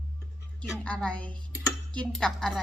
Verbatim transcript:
กินอะไรกินกับอะไร